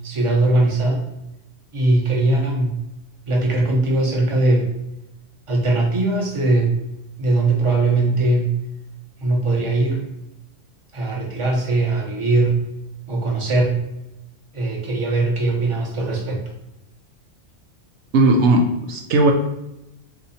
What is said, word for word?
ciudad urbanizada y quería platicar contigo acerca de alternativas de, de donde probablemente uno podría ir a retirarse, a vivir o conocer. Eh, quería ver qué opinabas tú al respecto. Mm, mm, qué bueno.